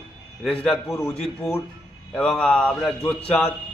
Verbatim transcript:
রেজিদারপুর, উজিরপুর এবং আপনার জোরচাঁদ